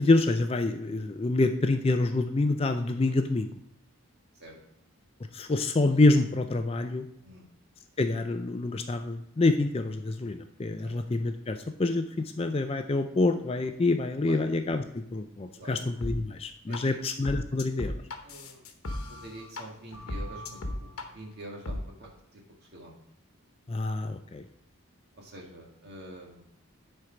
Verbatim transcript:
Ou seja, vai, eu meto trinta euros no domingo, dá de domingo a domingo. certo. Porque se fosse só mesmo para o trabalho, Hum, se calhar não, não gastava nem vinte euros de gasolina, porque é relativamente perto. Só depois a gente, no fim de semana, vai até ao Porto, vai aqui, vai ali, Claro, vai e acaba. E pronto, claro. gasta um bocadinho mais. Mas é por semana são trinta euros. Eu diria que são vinte euros, porque vinte euros dá para quatrocentos e poucos quilómetros. Ah, ok. Ou seja, ah,